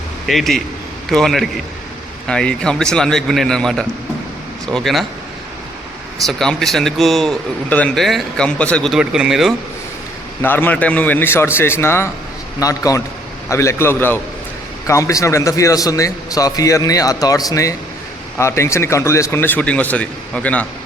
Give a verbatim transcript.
Eighty two హండ్రెడ్కి ఈ కాంపిటీషన్లో అన్వేక్ విన్ అయింది అనమాట. సో ఓకేనా. సో కాంపిటీషన్ ఎందుకు ఉంటుందంటే కంపల్సరీ గుర్తుపెట్టుకుని మీరు నార్మల్ టైం నువ్వు ఎన్ని షార్ట్స్ చేసినా నాట్ కౌంట్, అవి లెక్కలోకి రావు. కాంపిటీషన్ అప్పుడు ఎంత ఫియర్ వస్తుంది, సో ఆ ఫియర్ని, ఆ థాట్స్ని, ఆ టెన్షన్ని కంట్రోల్ చేసుకుంటే షూటింగ్ వస్తుంది. ఓకేనా.